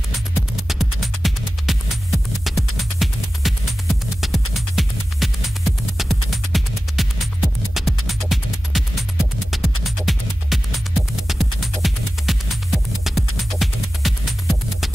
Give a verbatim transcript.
(no speech)